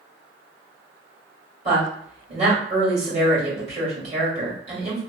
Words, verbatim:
But in that early severity of the Puritan character, an